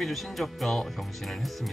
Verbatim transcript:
신적도 경신을 했습니다.